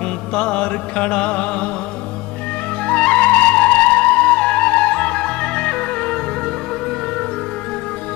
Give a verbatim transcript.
तार खड़ा